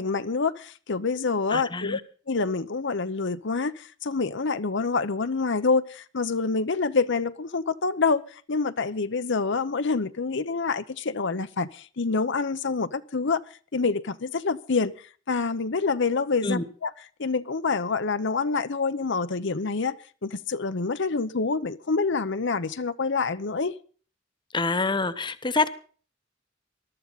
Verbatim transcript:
Mạnh nữa. Kiểu, bây giờ á, thì À. khi là mình cũng, gọi là, lười quá, xong mình cũng lại đồ ăn gọi đồ ăn ngoài thôi. Mặc dù là mình biết là việc này nó cũng không có tốt đâu, nhưng mà tại vì bây giờ á, mỗi lần mình cứ nghĩ đến lại cái chuyện, gọi là, phải đi nấu ăn xong rồi các thứ á, thì mình lại cảm thấy rất là phiền. Và mình biết là về lâu về dài Ừm. á, thì mình cũng phải, gọi là, nấu ăn lại thôi, nhưng mà ở thời điểm này á, mình thật sự là mình mất hết hứng thú, mình cũng không biết làm thế nào để cho nó quay lại được nữa ấy. À, thực ra